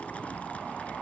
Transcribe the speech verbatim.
(no speech)